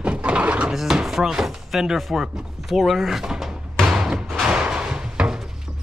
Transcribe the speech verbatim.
This is the front fender for a four runner.